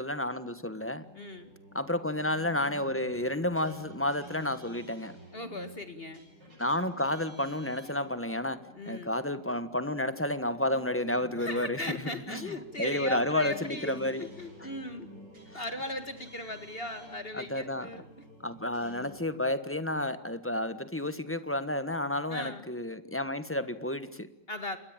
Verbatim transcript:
சொல்ல ஆனந்த் சொல்ல. அப்புறம் கொஞ்ச நாள்ல நானே ஒரு இரண்டு மாச மாதத்துல நான் சொல்லிட்டேங்க. ஓஹோ சரிங்க. நானும் காதல் பண்ணணும்னு நினைச்சலாம் பண்ணல. ஏன்னா காதல் பண்ணணும்னு நினைச்சாலே எங்க அப்பா தான் முன்னாடி ஞாபகத்துக்கு வருவாரு. ஏய் ஒரு அருவாளை வச்சு நிக்கிற மாதிரி. அருவாளை வச்சு நிக்கிற மாதிரியா? அதான் அப்ப நினைச்சு பயத்திலேயே நான் அதை அதை பத்தி யோசிக்கவே கூடாது இருந்தேன். ஆனாலும் எனக்கு என் மைண்ட் செட் அப்படி போயிடுச்சு. அதான்